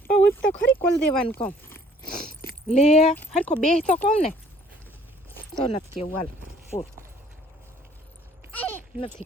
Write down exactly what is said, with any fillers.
ઉપ તો ખરી કોલ દેવાનું કહું લે હરખો બે તો કહું ને તો નથી કેવું હાલ નથી